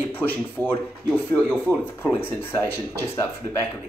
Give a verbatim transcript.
You're pushing forward, you'll feel you'll feel the pulling sensation just up from the back of the